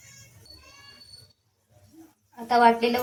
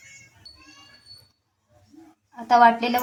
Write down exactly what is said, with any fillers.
आता वाटलेलं